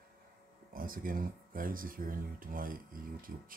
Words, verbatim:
Once again, guys, if you're new to my YouTube